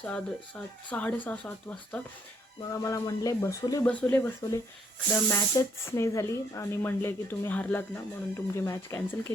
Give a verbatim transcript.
साडे सात साडेसहा सात वाजता. मग आम्हाला म्हणले बसवले बसवले बसवले खरं मॅचच नाही झाली आणि म्हणले की तुम्ही हारलात ना म्हणून तुमची मॅच कॅन्सल केली.